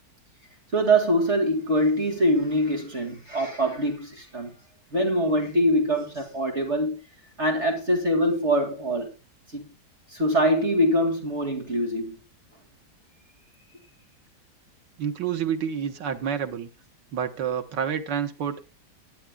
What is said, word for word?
So the social equality is a unique strength of public system. When mobility becomes affordable and accessible for all, si- society becomes more inclusive. Inclusivity is admirable, but uh, private transport